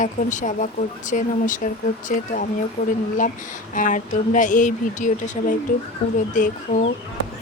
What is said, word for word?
এখন সেবা করছে, নমস্কার করছে, তো আমিও করে নিলাম। আর তোমরা এই ভিডিওটা সবাই একটু পুরো দেখো।